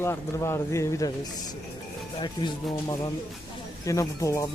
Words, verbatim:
Vardır var diyebiliriz. Belki biz de olmadan yine bu dolap